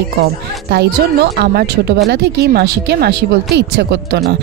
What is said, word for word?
কম, তাই জন্য আমার ছোটবেলা থেকেই মাসিকে মাসি বলতে ইচ্ছা করতো না।